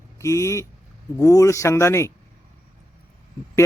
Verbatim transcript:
की गूळ शेंगदाणे